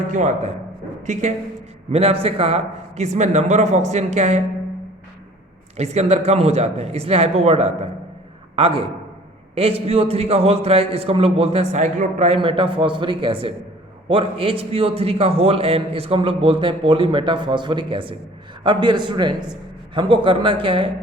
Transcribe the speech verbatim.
क्यों आता है, ठीक है। मैंने आपसे कहा कि इसमें नंबर ऑफ ऑक्सीजन क्या है, इसके अंदर कम हो जाते हैं, इसलिए हाइपो वर्ड आता है। आगे एच पी ओ थ्री का होल थ्राइस, इसको हम लोग बोलते हैं साइक्लोट्राइमेटाफॉस्फोरिक एसिड, और एच पी ओ थ्री का होल एन, इसको हम लोग बोलते हैं पॉलीमेटाफॉस्फोरिक एसिड। अब डियर स्टूडेंट्स, हमको करना क्या है,